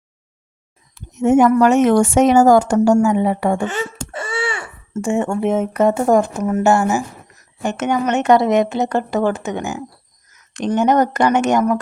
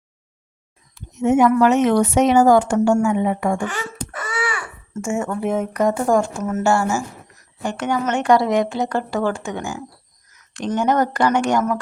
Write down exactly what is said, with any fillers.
ഇത് നമ്മൾ യൂസ് ചെയ്യണ തോർത്തുമുണ്ടൊന്നല്ല കേട്ടോ, അത് ഇത് ഉപയോഗിക്കാത്ത തോർത്തുമുണ്ടാണ്. അതിലേക്ക് നമ്മൾ ഈ കറിവേപ്പിലൊക്കെ ഇട്ട് കൊടുത്തിക്കണേ. ഇങ്ങനെ വെക്കുകയാണെങ്കിൽ നമുക്ക്